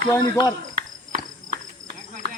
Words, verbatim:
join কর